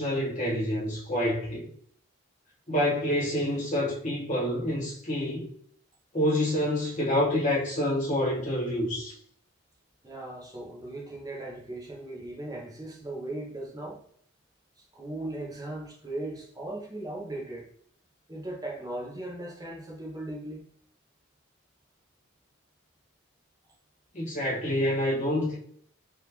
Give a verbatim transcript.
intelligence quietly. By placing such people in key positions without elections or interviews. Yeah, so do you think that education will even exist the way it does now? School, exams, grades all feel outdated. If the technology understands the people deeply. Exactly, and I don't